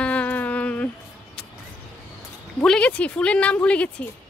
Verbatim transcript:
ভুলে গেছি, ফুলের নাম ভুলে গেছি।